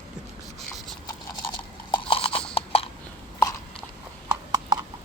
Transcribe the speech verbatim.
(no speech)